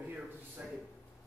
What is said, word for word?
here to say